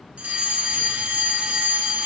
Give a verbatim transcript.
(no speech)